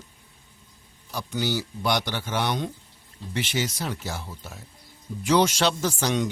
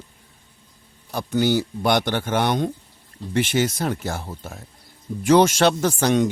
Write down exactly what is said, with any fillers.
अपनी बात रख रहा हूँ। विशेषण क्या होता है? जो शब्द संज्ञा